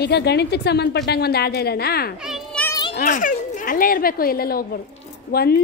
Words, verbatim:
ಈಗ ಗಣಿತಕ್ಕೆ ಸಂಬಂಧಪಟ್ಟಂಗೆ ಒಂದು ಹಾಡು ಹೇಳೋಣ. ಹಾಂ, ಅಲ್ಲೇ ಇರಬೇಕು, ಎಲ್ಲೆಲ್ಲ ಹೋಗ್ಬಾರ್ದು. ಒಂದು